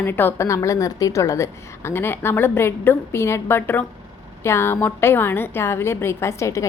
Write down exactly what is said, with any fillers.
കേട്ടോ ഇപ്പം നമ്മൾ നിർത്തിയിട്ടുള്ളത്. അങ്ങനെ നമ്മൾ ബ്രെഡും പീനട്ട് ബട്ടറും മുട്ടയുമാണ് രാവിലെ ബ്രേക്ക്ഫാസ്റ്റ് ആയിട്ട്